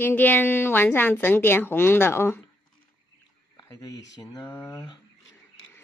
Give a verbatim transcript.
今天晚上整点红的哦。白的也行啊。